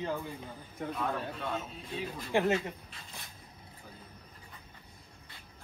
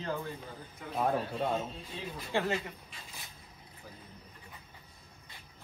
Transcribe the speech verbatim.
आओ एक बार, चल आ रहा हूँ, थोड़ा आ रहा हूँ।